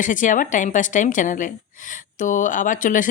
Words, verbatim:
এসেছি আবার time pass time চ্যানেলে। তো আবার চলে এসেছি